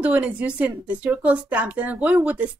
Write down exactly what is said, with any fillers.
doing is using the circle stamps, and I'm going with the